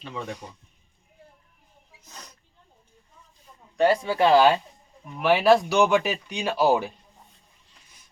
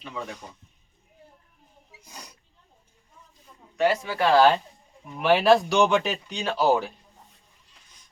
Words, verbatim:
number देखो, तो इसमें कह रहा है माइनस दो बटे तीन और